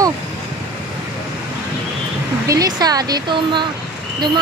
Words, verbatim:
Bilis ah, dito ma